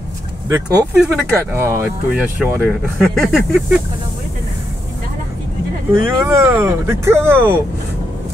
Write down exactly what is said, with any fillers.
Dek office pun dekat. Ah, itu yang syok dia. Kalau boleh tak nak pindah lah situ je lah. Oh, iyalah, dekat tau.